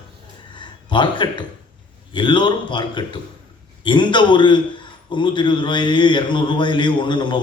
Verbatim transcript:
பார்க்கட்டும், எல்லோரும் பார்க்கட்டும். இந்த ஒரு முந்நூற்றி இருபது ரூபாயிலேயோ இரநூறு ரூபாயிலேயோ ஒன்று நம்ம